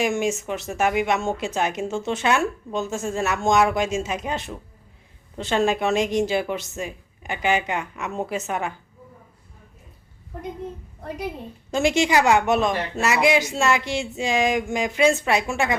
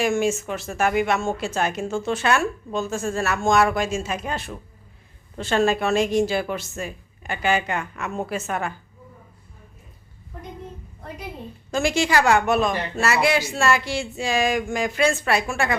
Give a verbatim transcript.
Miss করছে, তাবিব আম্মুকে চায়, কিন্তু তুষান বলতেছে যে আম্মু আর কয়দিন থাকে আসুক। তুষান নাকি অনেক এনজয় করছে একা একা আম্মুকে ছাড়া। তুমি কি খাবা বলো, নাগেটস নাকি ফ্রেঞ্চ ফ্রাই, কোনটা খাবা?